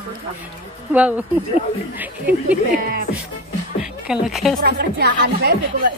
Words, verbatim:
Wow. Kalau kerjaan bae